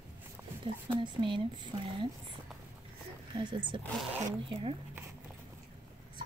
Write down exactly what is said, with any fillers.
This one is made in France. There's a zipper pull here. It's